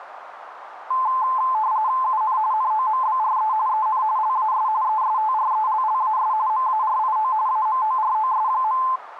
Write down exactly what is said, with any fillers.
(no speech)